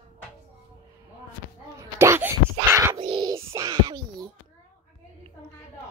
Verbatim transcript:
Sorry, sorry.